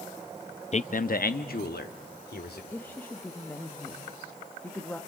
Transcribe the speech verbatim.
Take them to any jeweler. Here is a... If she should be many years, you could rock...